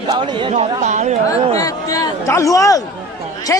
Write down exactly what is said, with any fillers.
เกาหลีหลอกตาเลยจันรวยเช็